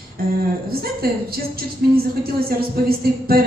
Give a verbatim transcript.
Ви знаєте, чуть мені захотілося розповісти перед